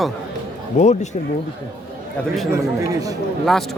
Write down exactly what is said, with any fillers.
বহুত ডিসকাউন্ট বহুত ডিসকাউন্ট এত ডিসকাউন্ট মানে লাস্ট